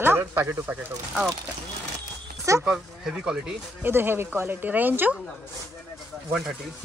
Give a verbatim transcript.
Packet to packet. Okay sir, heavy quality. ಇದು heavy quality. Range one thirty.